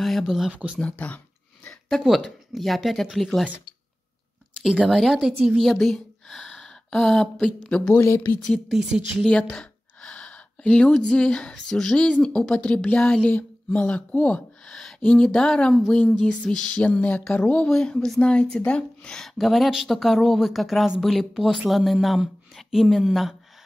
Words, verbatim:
Какая была вкуснота. Так вот, я опять отвлеклась. И говорят эти веды, более пяти тысяч лет, люди всю жизнь употребляли молоко. И недаром в Индии священные коровы, вы знаете, да? Говорят, что коровы как раз были посланы нам именно